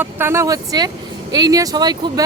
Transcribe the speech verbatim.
টানা হচ্ছে, এই নিয়ে সবাই খুব